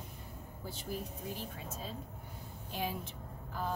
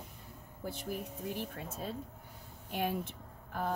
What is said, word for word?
which we three D printed, and uh,